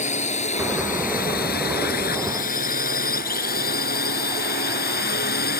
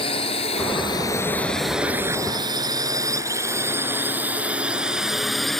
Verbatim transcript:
(no speech)